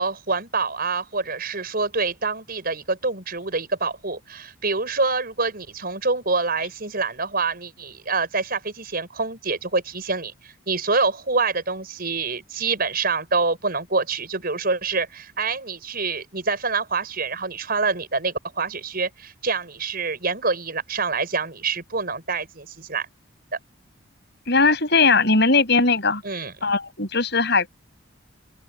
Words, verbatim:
呃环保啊，或者是说对当地的一个动植物的一个保护。比如说，如果你从中国来新西兰的话，你呃在下飞机前，空姐就会提醒你，你所有户外的东西基本上都不能过去。就比如说是，哎，你去你在芬兰滑雪，然后你穿了你的那个滑雪靴，这样你是严格意义上来讲，你是不能带进新西兰的。原来是这样，你们那边那个，嗯嗯，就是海。